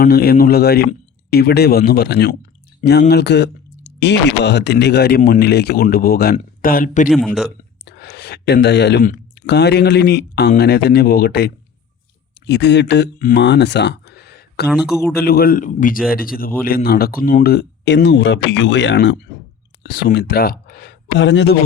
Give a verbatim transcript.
ആണ് എന്നുള്ള കാര്യം ഇവിടെ വന്നു പറഞ്ഞു. ഞങ്ങൾക്ക് ഈ വിവാഹത്തിൻ്റെ കാര്യം മുന്നിലേക്ക് കൊണ്ടുപോകാൻ താല്പര്യമുണ്ട്. എന്തായാലും കാര്യങ്ങളിനി അങ്ങനെ തന്നെ പോകട്ടെ. ഇത് കേട്ട് മാനസ കണക്കുകൂട്ടലുകൾ വിചാരിച്ചതുപോലെ നടക്കുന്നുണ്ട് എന്ന് ഉറപ്പിക്കുകയാണ്. സുമിത്ര പറഞ്ഞതുപോലെ